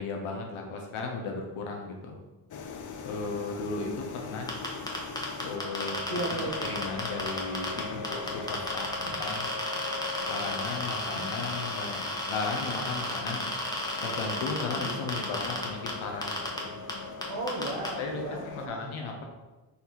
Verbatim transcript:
Iya banget lah, kalau sekarang udah berkurang gitu. Eee, dulu itu pernah, eee, Iya ada iya. keinginan dari swasta tentang larangan makanan eee, larangan memakan makanan tertentu karena bisa menyebabkan penyakit parah gitu. Oh Saya lupa ya? sih makanannya apa.